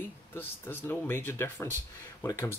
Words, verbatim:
there's, there's no major difference when it comes to